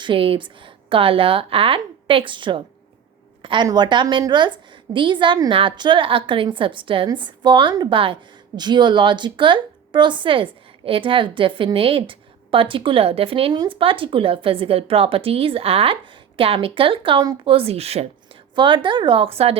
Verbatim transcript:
shapes, color and texture. And what are minerals? These are natural occurring substances formed by geological process. It has definite, particular, definite means particular physical properties and chemical composition. Further, rocks are